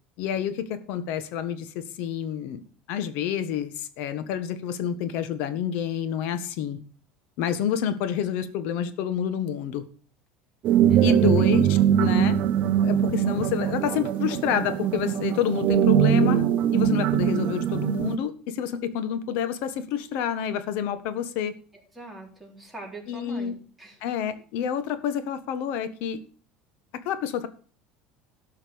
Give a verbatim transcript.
E aí o que que acontece, ela me disse assim: "Às vezes, eh, não quero dizer que você não tem que ajudar ninguém, não é assim, mas um você não pode resolver os problemas de todo mundo no mundo. E dois, né, é porque senão você vai ela tá sempre frustrada, porque vai ser todo mundo tem problema, e você não vai poder resolver o de todo mundo, e se você e quando não puder, você vai se frustrar, né, e vai fazer mal pra você. Exato, sábia tua E mãe. é, e a outra coisa que ela falou é que aquela pessoa tá